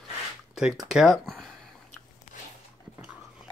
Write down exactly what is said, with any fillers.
Take the cap.